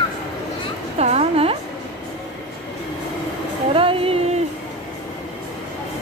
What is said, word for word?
Tá, né? Peraí.